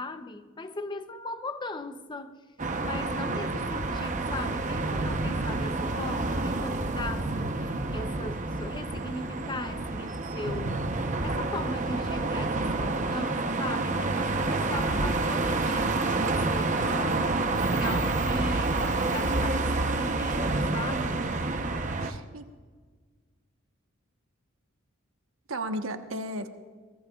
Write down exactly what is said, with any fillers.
sabe? Vai ser mesmo uma mudança. Mas não desistir, sabe? Tem que pensar dessa forma, tentar essa, ressignificar esse, esse seu, essa forma de enxergar essa mudança, sabe? Começar a fazer, sabe? Então, amiga, é,